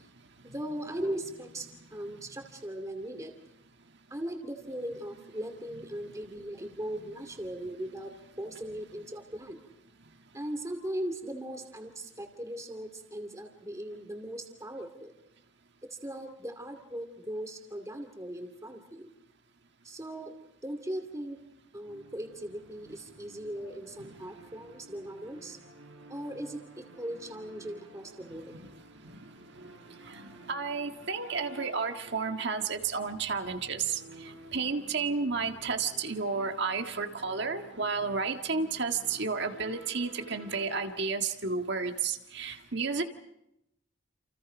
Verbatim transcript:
Though I do respect um, structure when needed, I like the feeling of letting an idea evolve naturally without forcing it into a plan. And sometimes the most unexpected results ends up being the most powerful. It's like the artwork grows organically in front of you. So, don't you think um, creativity is easier in some art forms than others? Or is it equally challenging across the board? I think every art form has its own challenges. Painting might test your eye for color, while writing tests your ability to convey ideas through words. Music